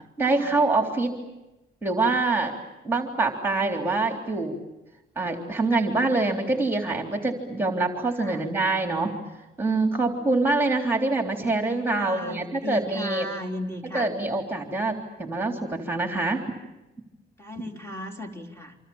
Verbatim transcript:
ได้เข้าออฟฟิศหรือว่าบ้างปะปลายหรือว่าอยู่อ่าทำงานอยู่บ้านเลยอะมันก็ดีอะค่ะแอมก็จะยอมรับข้อเสนอนั้นได้เนาะเออขอบคุณมากเลยนะคะที่แบบมาแชร์เรื่องราวอย่างเงี้ยถ้าเกิดมีดีค่ะยินดีค่ะถ้าเกิดมีโอกาสจะเดี๋ยวมาเล่าสู่กันฟังนะคะได้เลยค่ะสวัสดีค่ะ